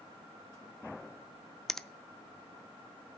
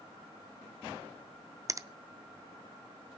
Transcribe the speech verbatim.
(no speech)